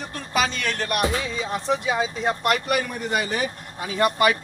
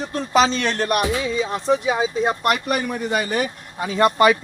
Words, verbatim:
त्यातून पाणी येलेलं आहे. हे असं जे आहे ते ह्या पाईपलाईन मध्ये जायलंय आणि ह्या पाईप